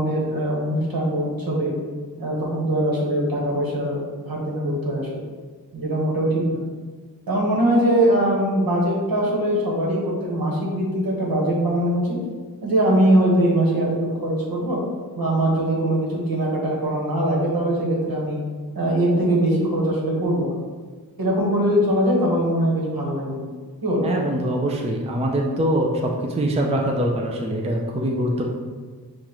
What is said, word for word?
আমাদের আ অনুষ্ঠান বা উৎসবে আ তখন তো আর আসলে টাকা-পয়সা ধার দিতে হতে হয় আসলে। যেটা মোটেও ঠিক না। আমার মনে হয় যে আম বাজেটটা আসলে সবারই করতে মাসিক ভিত্তিতে একটা বাজেট বানানো উচিত। যে আমি হয়তো এই মাসে এতটুকু খরচ করব বা আমার যদি কোন কিছু কেনাকাটা করা না লাগে তাহলে সেক্ষেত্রে আমি আ এর থেকে বেশি খরচ আসলে করব না। এরকম করে যদি চলা যায় তাহলে মনে হয় বেশ ভালো হয় বন্ধু। কি বলো? হ্যাঁ বন্ধু অবশ্যই। আমাদের তো সবকিছু হিসাব রাখা দরকার আসলে। এটা খুবই গুরুত্বপূর্ণ।